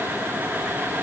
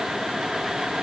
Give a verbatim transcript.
(no speech)